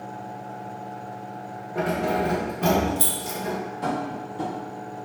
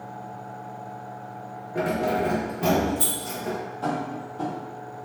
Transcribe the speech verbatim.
(no speech)